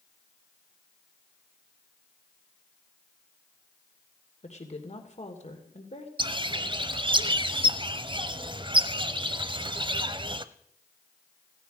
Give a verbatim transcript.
But she did not falter, and very